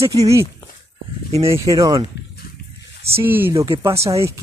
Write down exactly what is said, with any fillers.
escribí y me dijeron, sí, lo que pasa es que